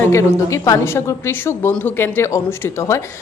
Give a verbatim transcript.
ব্যাংকের উদ্যোগে পানিসাগর কৃষক বন্ধু কেন্দ্রে অনুষ্ঠিত হয়